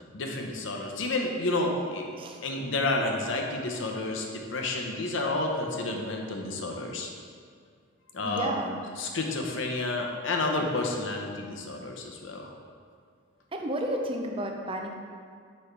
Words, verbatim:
different disorders. Even, you know, and there are anxiety disorders, depression, these are all considered mental disorders. Yeah. Um, schizophrenia and other personality disorders as well. And what do you think about panic